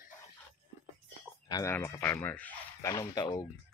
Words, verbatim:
Ano naman ka farmers, tanom taog